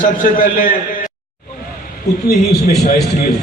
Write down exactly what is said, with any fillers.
सबसे पहले उतनी ही उसमें शाइस्तगी